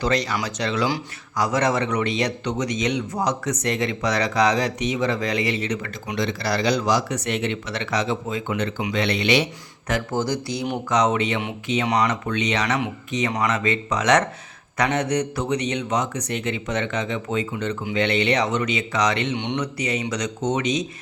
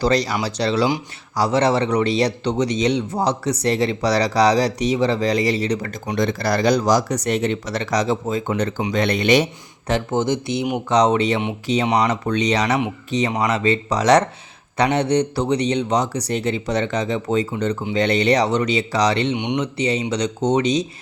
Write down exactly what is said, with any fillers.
துறை அமைச்சர்களும் அவரவர்களுடைய தொகுதியில் வாக்கு சேகரிப்பதற்காக தீவிர வேலையில் ஈடுபட்டு கொண்டிருக்கிறார்கள். வாக்கு சேகரிப்பதற்காக போய் கொண்டிருக்கும் வேளையிலே தற்போது திமுகவுடைய முக்கியமான புள்ளியான முக்கியமான வேட்பாளர் தனது தொகுதியில் வாக்கு சேகரிப்பதற்காக போய் கொண்டிருக்கும் வேளையிலே அவருடைய காரில் முன்னூற்றி ஐம்பது கோடி